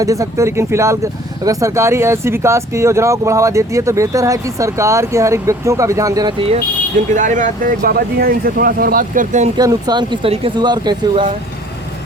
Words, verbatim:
दे सकते हैं, लेकिन फिलहाल अगर सरकारी ऐसी विकास की योजनाओं को बढ़ावा देती है तो बेहतर है कि सरकार के हर एक व्यक्तियों का भी ध्यान देना चाहिए। जिनके दायरे में आते हैं एक बाबा जी हैं, इनसे थोड़ा सा और बात करते हैं, इनका नुकसान किस तरीके से हुआ और कैसे हुआ है।